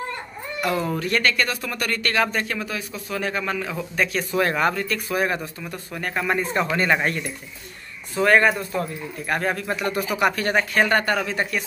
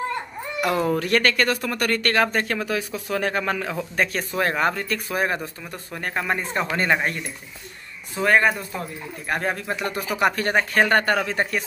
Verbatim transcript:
और ये देखिए दोस्तों मतलब ऋतिक आप देखिए मतलब इसको सोने का मन देखिए सोएगा अब ऋतिक सोएगा दोस्तों मतलब सोने का मन इसका होने लगा। ये देखिए सोएगा दोस्तों अभी ऋतिक अभी अभी मतलब दोस्तों काफ़ी ज़्यादा खेल रहा था और अभी देखिए